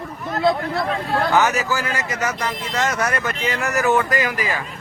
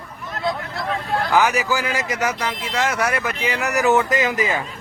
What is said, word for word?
ਆ ਦੇਖੋ ਇਹਨਾਂ ਨੇ ਕਿੱਦਾਂ ਤੰਗ ਕੀਤਾ, ਸਾਰੇ ਬੱਚੇ ਇਹਨਾਂ ਦੇ ਰੋਡ ਤੇ ਹੀ ਹੁੰਦੇ ਆ।